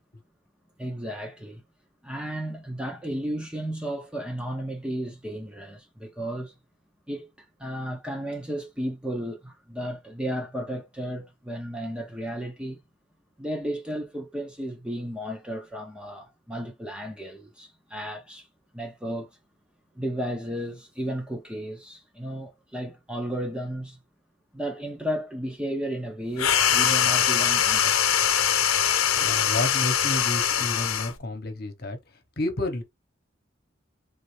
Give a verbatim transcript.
Exactly. And that illusions of anonymity is dangerous because it uh, convinces people that they are protected when in that reality their digital footprints is being monitored from uh, multiple angles, apps, networks, devices, even cookies, you know, like algorithms that interrupt behavior in a ways we may not even understand. What makes me this even more complex is that people